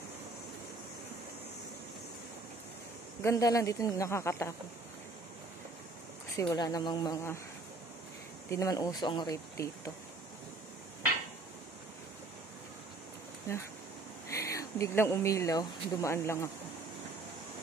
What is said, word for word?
Ganda lang dito, nakakatakot. Kasi wala namang mga, hindi naman uso ang rape dito. Na, biglang umilaw, dumaan lang ako.